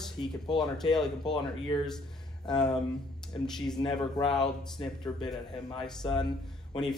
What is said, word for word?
He can pull on her tail, he can pull on her ears, um, and she's never growled, snipped, or bit at him. My son, when he